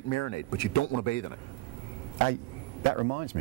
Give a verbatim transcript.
marinade, but you don't want to bathe in it. I, that reminds me.